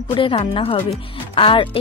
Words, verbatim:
পুরে রান্না হবে। আর